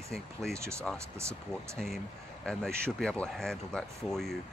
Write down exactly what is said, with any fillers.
think, please just ask the support team and they should be able to handle that for you.